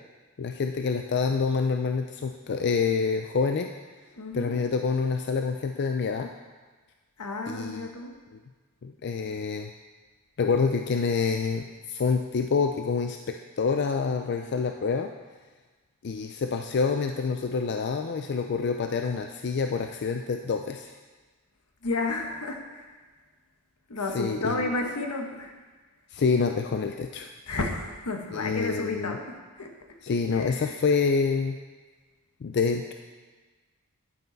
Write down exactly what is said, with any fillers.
la gente que la está dando más normalmente son ca- eh, jóvenes, pero a mí Ujú. me tocó en una sala con gente de mi edad Ah, mira y tú. eh, recuerdo que quien eh, fue un tipo que como inspector a revisar la prueba y se paseó mientras nosotros la dábamos y se le ocurrió patear una silla por accidente dos veces. Ya. Lo asustó, me Sí, imagino. sí, nos dejó en el techo. Vaya que desubicado. Y sí, no, esa fue de